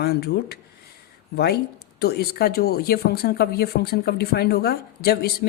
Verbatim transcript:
One root Y. तो इसका जो ये फंक्शन कब ये फंक्शन कब डिफाइंड होगा, जब इसमें